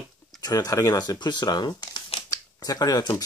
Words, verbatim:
전혀 다르게 나왔어요. 플스랑 색깔이 좀